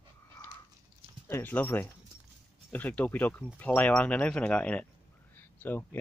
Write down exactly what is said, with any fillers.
It's lovely. Looks like Dopey Dog can play around and everything like that in it. So yeah.